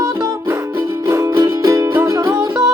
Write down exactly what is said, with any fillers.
(no speech)